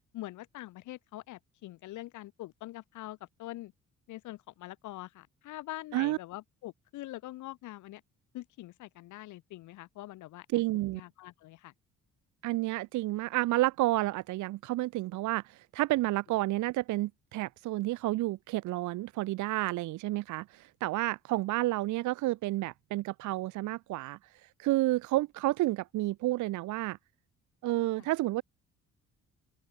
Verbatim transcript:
เหมือนว่าต่างประเทศเขาแอบขิงกันเรื่องการปลูกต้นกะเพรากับต้นในส่วนของมะละกออะค่ะ ถ้าบ้านไหนอา แบบว่าปลูกขึ้นแล้วก็งอกงาม อันเนี้ยคือขิงใส่กันได้เลยจริงไหมคะ? เพราะว่ามันแบบว่าแอบจริง ปลูกยากมากเลยค่ะ อันเนี้ยจริงมาก อา มะละกอเราอาจจะยังเข้าไม่ถึง เพราะว่าถ้าเป็นมะละกอเนี่ยน่าจะเป็นแถบโซนที่เขาอยู่เขตร้อน ฟลอริดา อะไรงี้ ใช่ไหมคะ แต่ว่าของบ้านเราเนี่ยก็คือเป็นแบบเป็นกะเพราเสียมากกว่า คือเขา เขาถึงกับมีพูดเลยนะว่า เออ ค่ะ ถ้าสมมุติว่า